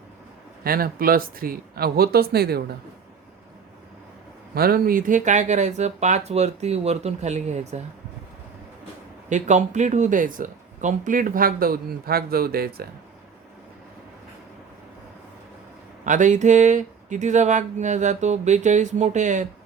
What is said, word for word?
है ना, plus three होतच नाही तेवढं. म्हणून इथे काय करायचं, पाच वरती वरतून खाली घ्यायचा, हे कंप्लीट होऊ द्यायचं, कंप्लीट भाग जाऊ भाग जाऊ द्यायचा. आता इथे कितीचा भाग जातो, बेचाळीस मोठे आहेत,